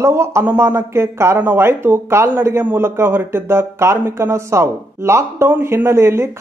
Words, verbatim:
ಹಲವು ಅನುಮಾನಕ್ಕೆ ಕಾರಣವಾಯಿತು ಕಾಲ್ನಡಿಗೆ ಮೂಲಕ ಹೊರಟಿದ್ದ ಕಾರ್ಮಿಕನ ಸಾವು. ಲಾಕ್ಡೌನ್ ಹಿನ್ನೆಲೆಯಲ್ಲಿ